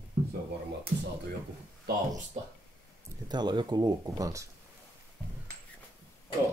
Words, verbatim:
Se on varmaan saatu joku tausta. Ja täällä on joku luukku kanssa.